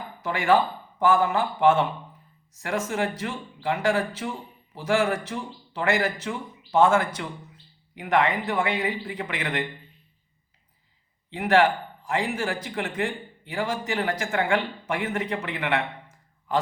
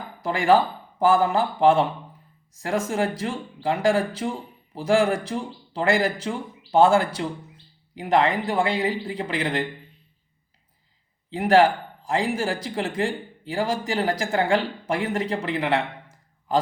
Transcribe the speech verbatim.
தொடைதான், பாதம்னா பாதம். சிரசு ரச்சு, கண்டரச்சு, உதரச்சு, தொடைரச்சு, பாதரச்சு இந்த ஐந்து வகைகளில் பிரிக்கப்படுகிறது. இந்த ஐந்து ரச்சுக்களுக்கு இருபத்தேழு நட்சத்திரங்கள் பகிர்ந்தளிக்கப்படுகின்றன.